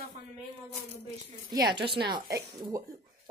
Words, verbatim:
Stuff on the main level in the basement. Yeah, just now. It,